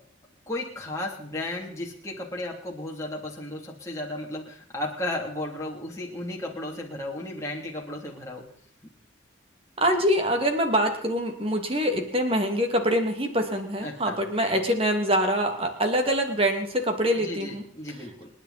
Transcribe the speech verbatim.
कोई खास ब्रांड जिसके कपड़े आपको बहुत ज़्यादा पसंद हो, सबसे ज़्यादा मतलब आपका वार्डरोब उसी उन्हीं कपड़ों से भरा हो, उन्हीं ब्रांड के कपड़ों से भरा हो? हाँ जी, अगर मैं बात करूँ, मुझे इतने महँगे कपड़े नहीं पसंद हैं। हाँ, अच्छा। बट मैं एच एंड एम, ज़ारा अ, अलग-अलग ब्रांड से कपड़े जी, लेती जी। हूँ। जी, बिल्कुल।